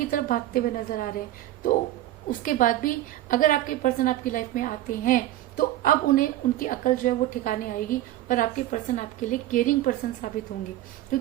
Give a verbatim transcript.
की तरफ भागते हुए नजर आ रहे हैं, तो उसके बाद भी अगर आपके पर्सन आपकी लाइफ में आते हैं तो अब उन्हें उनकी अकल जो है वो ठिकाने आएगी और आपके पर्सन आपके लिए केयरिंग पर्सन साबित होंगे।